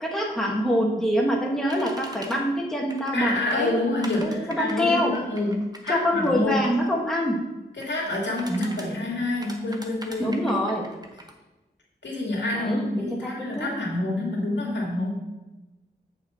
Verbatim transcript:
cái thác Hoàng Hồn gì mà tao nhớ là tao phải băng cái chân tao bằng à, cái, cái băng keo ừ. cho con ruồi vàng nó không ăn. Cái thác ở trong một trăm bảy mươi hai. Đúng rồi. Cái gì nhỉ? Ai biết cái thác đó là thác Hoàng Hồn, nhưng mà đúng là Hoàng Hồn.